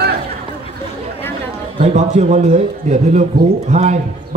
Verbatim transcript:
Đánh bóng chưa qua lưới, điểm Thiên Lương Phú hai.